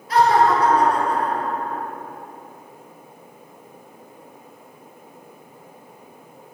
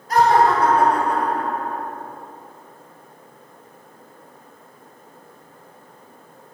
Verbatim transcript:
(no speech)